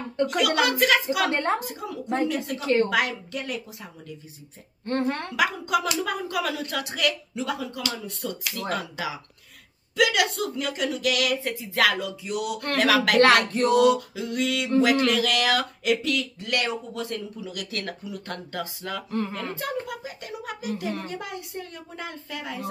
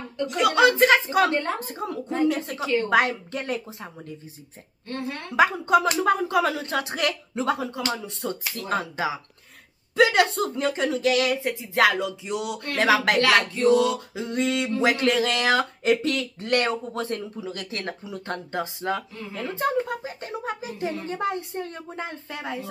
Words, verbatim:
On dirait c'est comme c'est comme on connaît c'est comme bah gèlè comme ça mon de visite fait. Pas comment nous pas comment nous entrer, nous pas comment nous sortir en dedans. Peu de souvenirs que nous gagnons c'est dialogue yo, les blagues yo, ri, boire clair et puis les on propose nous pour nous rester pour nous tendre danse là. Et nous disons nous pas prêter, nous pas prêter, nous pas sérieux pour nous le faire.